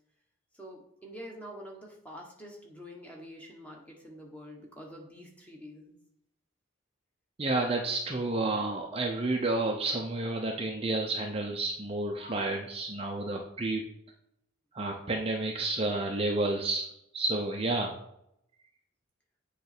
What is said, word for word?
So, India is now one of the fastest growing aviation markets in the world because of these three reasons. Yeah, that's true. Uh, I read uh, somewhere that India handles more flights now the pre uh, pandemics uh, levels. So yeah,